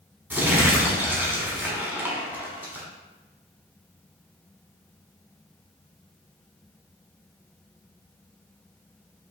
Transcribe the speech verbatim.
(no speech)